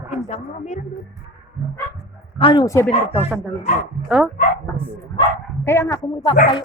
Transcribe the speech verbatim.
Indang, mga meron doon. Ano, seven hundred thousand daw yun. Oh? Kaya nga, kung ipapatayo